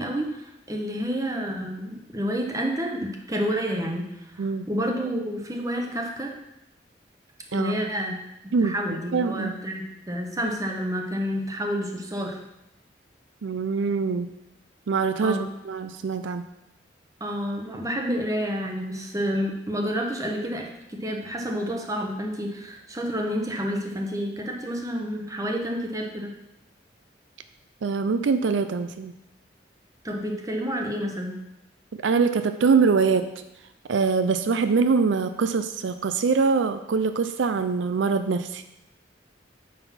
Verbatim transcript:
أوي اللي هي رواية أنت كرواية يعني، مم. وبرضو في رواية لكافكا اللي اه هي التحول دي، اللي هو فهمت. بتاعت سمسة لما كان تحول لصرصار. مم. ما قريتهاش بس اه أنا سمعت عنها. اه بحب القراية يعني، بس ما جربتش قبل كده اكتب كتاب، حاسة الموضوع صعب. فانتي شاطرة ان انتي حاولتي، فانتي كتبتي مثلا حوالي كام كتاب كده؟ آه، ممكن ثلاثة مثلا. طب بيتكلموا عن ايه مثلا؟ أنا اللي كتبتهم روايات، آه، بس واحد منهم قصص قصيرة، كل قصة عن مرض نفسي.